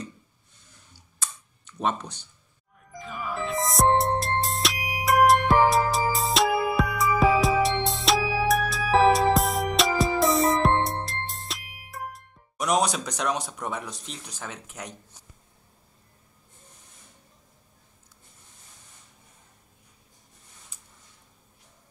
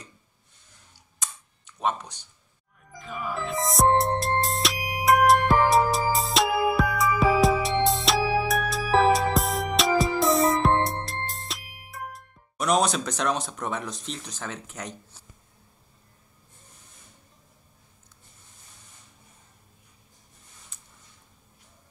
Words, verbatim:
guapos. Bueno, vamos a empezar, vamos a probar los filtros, a ver qué hay.